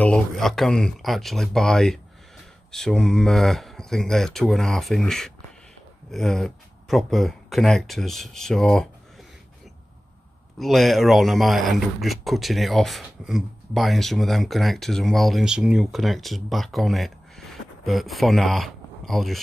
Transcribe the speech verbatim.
Look, I can actually buy some, uh, I think they're two and a half inch uh, proper connectors, so later on I might end up just cutting it off and buying some of them connectors and welding some new connectors back on it, but for now I'll just